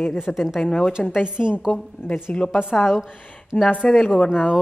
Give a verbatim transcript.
de setenta y nueve a ochenta y cinco del siglo pasado nace del gobernador